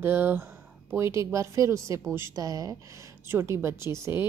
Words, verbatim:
poet एक बार फिर उससे पूछता है, छोटी बच्ची से,